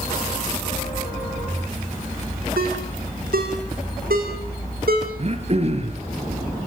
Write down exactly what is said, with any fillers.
(no speech)